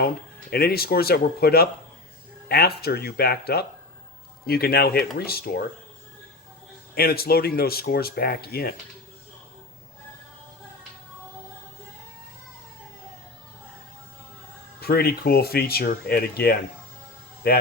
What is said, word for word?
And any scores that were put up after you backed up, you can now hit restore, and it's loading those scores back in. Pretty cool feature, and again,